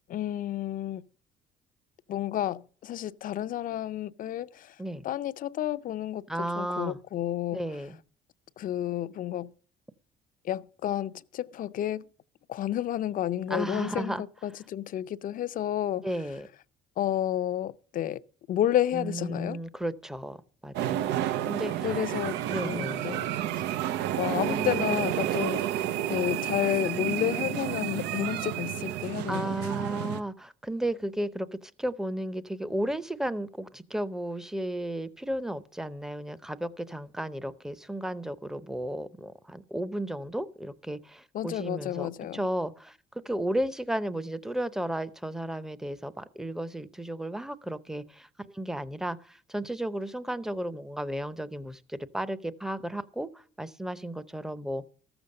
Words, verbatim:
음 뭔가 사실 다른 사람을 네. 빤히 쳐다보는 것도 좀 아 그렇고 네. 그 뭔가 약간 찝찝하게 '관음하는 거 아닌가.' 이런 생각까지 좀 들기도 해서 네. 어 네 몰래 해야 되잖아요. 음 그렇죠. 맞아요. 근데 그래서 좀 네네. 네 뭐 아무 때나 약간 좀 그 잘 몰래 할 만한 에너지가 있을 때 해야 되는 것 같아요. 아 근데 그게 그렇게 지켜보는 게 되게 오랜 시간 꼭 지켜보실 필요는 없지 않나요? 그냥 가볍게 잠깐 이렇게 순간적으로 뭐 뭐 한 오 분 정도 이렇게 맞아요, 맞아요, 보시면서 맞아요. 그쵸. 그렇게 오랜 시간을 뭐 진짜 뚜려져라 저 사람에 대해서 막 일거수일투족을 막 그렇게 하는 게 아니라 전체적으로 순간적으로 뭔가 외형적인 모습들을 빠르게 파악을 하고 말씀하신 것처럼 뭐